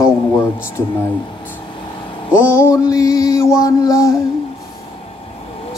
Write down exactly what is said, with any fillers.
Own words tonight. Only one life